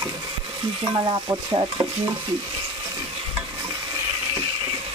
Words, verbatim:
Medyo malapot siya at juicy.